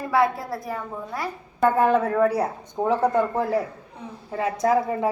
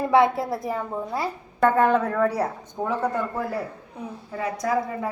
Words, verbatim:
ബാക്കി എന്താ ചെയ്യാൻ പോകുന്നത്? ഉണ്ടാക്കാനുള്ള പരിപാടിയാ. സ്കൂളൊക്കെ തുറക്കുമല്ലേ, ഒരു അച്ചാറൊക്കെ ഉണ്ടാക്കി